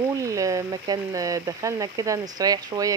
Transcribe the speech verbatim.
مكان دخلنا كده نستريح شوية